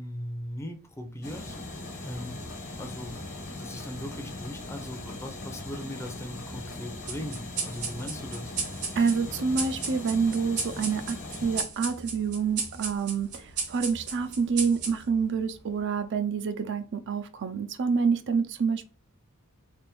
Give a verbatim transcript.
Nie probiert. Ähm, also, dass ich dann wirklich nicht. Also, was, was würde mir das denn konkret bringen? Also, wie meinst du das? Also, zum Beispiel, wenn du so eine aktive Atemübung ähm, vor dem Schlafengehen machen würdest oder wenn diese Gedanken aufkommen. Und zwar meine ich damit zum Beispiel